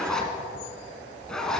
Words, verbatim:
(no speech)